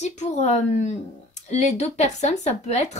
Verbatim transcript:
Si pour euh, les d'autres personnes, ça peut être